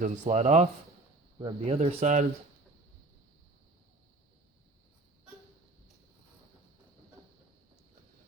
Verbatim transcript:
Doesn't slide off. Grab the other side.